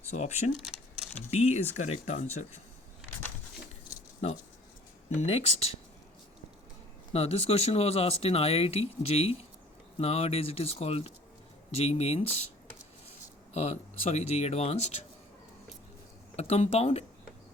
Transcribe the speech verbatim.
So option D is correct answer. Now next, now this question was asked in I I T J E E. Nowadays it is called J E E Mains, uh, sorry J E E Advanced. A compound